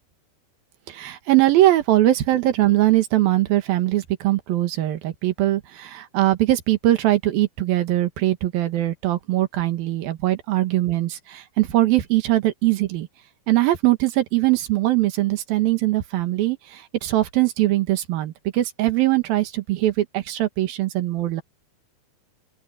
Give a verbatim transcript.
And Ali, I have always felt that Ramzan is the month where families become closer. Like people, uh, because people try to eat together, pray together, talk more kindly, avoid arguments, and forgive each other easily. And I have noticed that even small misunderstandings in the family, it softens during this month because everyone tries to behave with extra patience and more love.